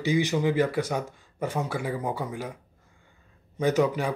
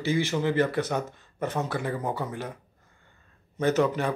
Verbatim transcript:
TV show में भी आपके साथ परफॉर्म करने का मौका मिला। मैं तो अपने आप